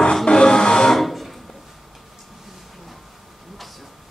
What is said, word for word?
(no speech)